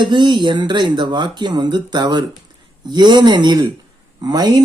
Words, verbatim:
என்ற இந்த வாக்கியம் வந்து தவறு. ஏனெனில் மைனஸ்